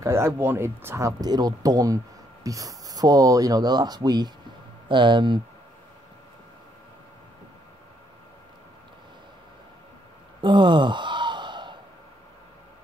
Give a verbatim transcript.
I, I wanted to have it all done before, you know, the last week. Um, oh.